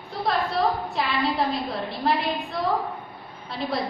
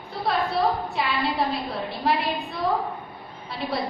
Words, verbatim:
શું કરશો? ચાર ને તમે ઘરણીમાં રેડશો અને